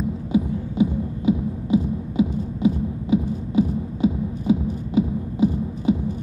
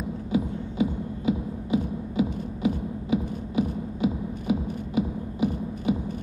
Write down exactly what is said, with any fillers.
(no speech)